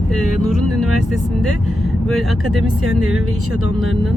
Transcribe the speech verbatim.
Nur'un üniversitesinde böyle akademisyenlerin ve iş adamlarının